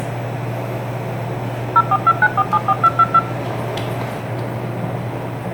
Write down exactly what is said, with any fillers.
(no speech)